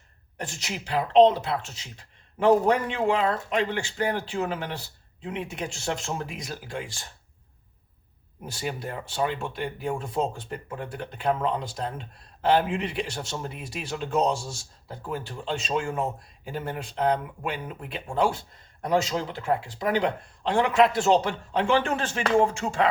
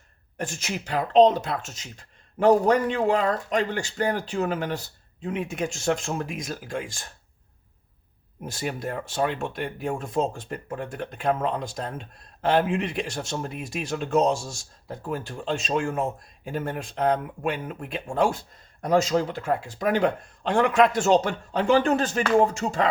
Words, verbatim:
It's a cheap part. All the parts are cheap. Now, when you are, I will explain it to you in a minute, you need to get yourself some of these little guys. You can see them there. Sorry about the, the out of focus bit, but I've got the camera on a stand. Um, you need to get yourself some of these. These are the gauzes that go into it. I'll show you now in a minute um, when we get one out. And I'll show you what the crack is. But anyway, I'm going to crack this open. I'm going to do this video over two parts.